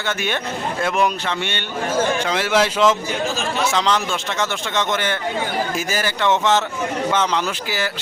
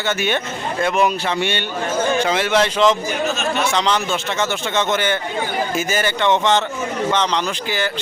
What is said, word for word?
টাকা দিয়ে এবং শামিল শামিল ভাই সব সামান দশ টাকা দশ টাকা করে ঈদের একটা অফার বা মানুষকে